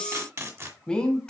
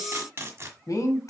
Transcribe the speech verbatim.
Me?